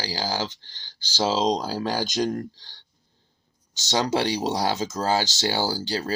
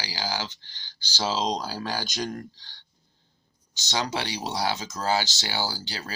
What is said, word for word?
I have. So I imagine somebody will have a garage sale and get rid